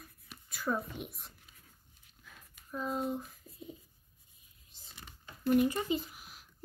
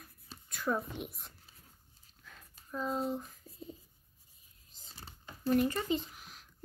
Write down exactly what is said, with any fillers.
trophies. Trophies. Winning trophies.